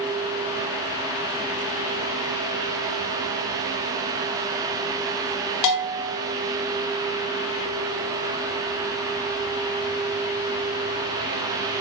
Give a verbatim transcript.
(no speech)